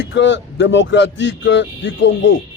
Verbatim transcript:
démocratique du Congo.